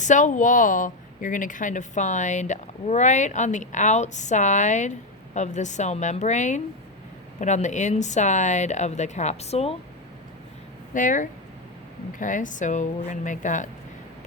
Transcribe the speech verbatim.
cell wall you're going to kind of find right on the outside of the cell membrane, but on the inside of the capsule there. Okay, so we're going to make that